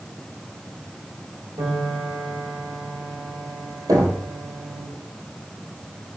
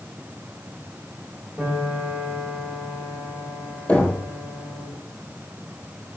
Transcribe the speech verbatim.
(no speech)